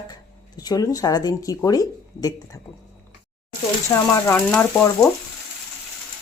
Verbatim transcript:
তো চলুন সারাদিন কি করি দেখতে থাকুন। চলছে আমার রান্নার পর্ব।